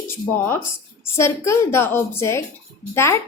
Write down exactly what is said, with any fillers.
each box, circle the object that